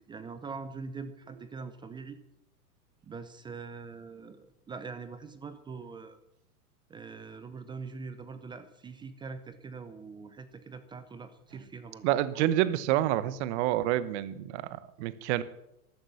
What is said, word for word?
يعني هو طبعا جوني ديب حد كده مش طبيعي. بس آه، لا يعني بحس برضو آه، آه، روبرت داوني جونيور ده برضو لا في في كاركتر كده وحته كده بتاعته لا خطير فيها برضو. لا جوني ديب الصراحه انا بحس ان هو قريب من آه، من كيانو